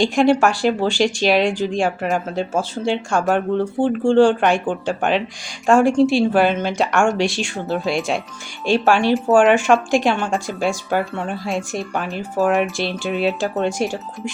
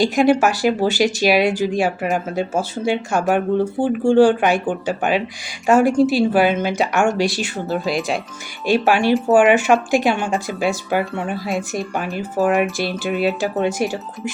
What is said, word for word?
এখানে পাশে বসে চেয়ারে যদি আপনারা আপনাদের পছন্দের খাবারগুলো ফুডগুলো ট্রাই করতে পারেন তাহলে কিন্তু এনভায়রনমেন্টটা আরও বেশি সুন্দর হয়ে যায়। এই পানির ফোয়ারার সব থেকে আমার কাছে বেস্ট পার্ট মনে হয়েছে এই পানির ফোয়ারার যে ইন্টেরিয়রটা করেছে এটা খুবই